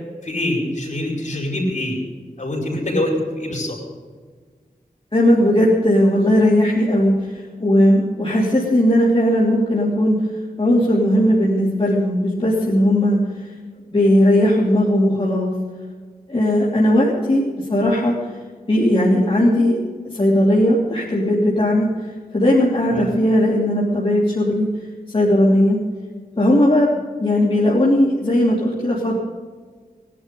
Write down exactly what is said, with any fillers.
في إيه؟ تشغلي تشغليه بإيه؟ أو أنتِ محتاجة وقتِك في إيه بالضبط؟ كلامك بجد والله ريحني أوي، و وحسسني إن أنا فعلًا ممكن أكون عنصر مهم بالنسبة لهم، مش بس إن هم بيريحوا دماغهم وخلاص. آآ أنا وقتي بصراحة بي يعني عندي صيدلية تحت البيت بتاعنا، فدايمًا قاعدة تمام. فيها لإن أنا بطبيعة شغلي صيدلانية، فهُم بقى يعني بيلاقوني زي ما تقول كده فاضية.